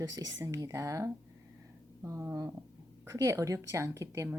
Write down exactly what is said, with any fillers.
수 있습니다. 어, 크게 어렵지 않기 때문에